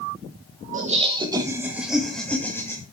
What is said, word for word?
(no speech)